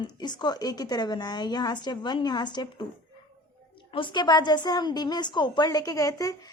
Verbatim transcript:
इसको ए की तरह बनाया है, यहाँ स्टेप वन, यहाँ स्टेप टू। उसके बाद जैसे हम डी में इसको ऊपर लेके गए थे